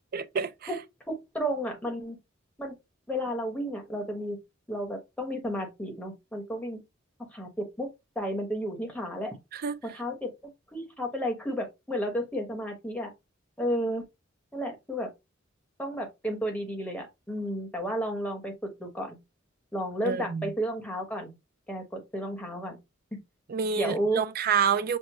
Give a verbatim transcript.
ทุกทุกตรงอ่ะมันมันเวลาเราวิ่งอ่ะเราจะมีเราแบบต้องมีสมาธิเนาะมันก็วิ่งพอขาเจ็บปุ๊บใจมันจะอยู่ที่ขาแหละพอเท้าเจ็บปุ๊บเฮ้ยเท้าเป็นไรคือแบบเหมือนเราจะเสียสมาธิอ่ะเออนั่นแหละคือแบบต้องแบบเตรียมตัวดีๆเลยอ่ะอืมแต่ว่าลองลองไปฝึกดูก่อนลองเริ่อืมจากไปซื้อมรองเท้าก่อนแกกดซื้อรองเท้าก่อนมีเดี๋ยว รองเท้าอยู่